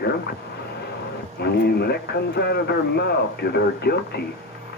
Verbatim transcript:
Yeah? When, you, when that comes out of their mouth, they're guilty.